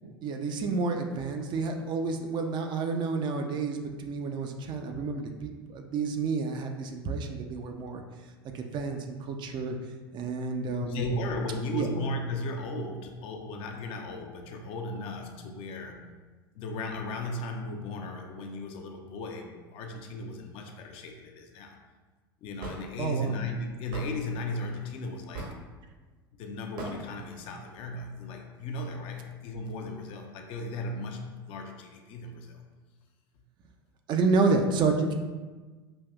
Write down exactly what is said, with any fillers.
Yeah, they seem more advanced. They had always, well, now I don't know nowadays, but to me when I was a child, I remember that people, at least me, I had this impression that they were more like advanced in culture and They um, were when you was yeah, born because you're old. old. Well, not you're not old, but you're old enough to where the around around the time you were born or when you was a little boy, Argentina was in much better shape than it is now. You know, in the oh, eighties and wow. nineties, in the eighties and nineties, Argentina was like the number one economy in South America. Like you know that, right? Even more than Brazil. Like they, they had a much larger G D P than Brazil. I didn't know that. So